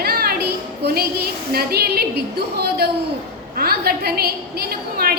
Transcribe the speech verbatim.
ಆಡಿ ಕೊನೆಗೆ ನದಿಯಲ್ಲಿ ಬಿದ್ದು ಹೋದವು. ಆ ಘಟನೆ ನೆನಪು ಮಾಡಿ